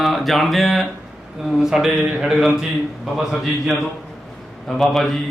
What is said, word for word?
ਜਾਣਦੇ ਆ ਸਾਡੇ ਹੈਡ ਗ੍ਰੰਥੀ ਬਾਬਾ ਸਰਜੀਤ ਜੀਆਂ ਤੋਂ। ਬਾਬਾ ਜੀ